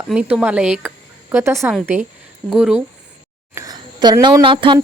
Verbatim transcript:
मी तुम्हाला एक कथा सांगते. गुरु तर नवनाथां